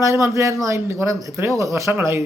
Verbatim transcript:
അതിന് മന്ത്രിയായിരുന്നു. അതിന് കുറേ എത്രയോ വർഷങ്ങളായി